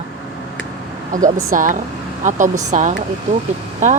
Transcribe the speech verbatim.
agak besar atau besar itu kita